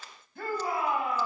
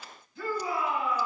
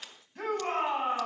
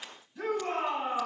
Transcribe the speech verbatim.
(no speech)